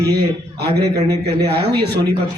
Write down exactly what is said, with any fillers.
ये आग्रह करने के लिए आया हूँ। ये सोनीपत